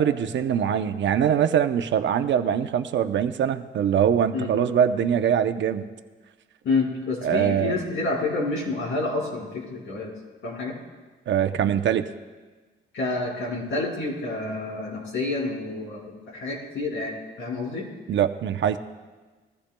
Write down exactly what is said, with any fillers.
افريج سن معين. يعني انا مثلا مش هبقى عندي أربعين خمسة وأربعين سنه اللي هو انت خلاص امم بقى الدنيا جايه عليك جامد. امم بس في في ناس آه كتير على فكره مش مؤهله اصلا لفكره الجواز، فاهم حاجه؟ آه كمنتاليتي. ك كمنتاليتي وكنفسيا وحاجات كتير يعني، فاهم قصدي؟ لا من حيث.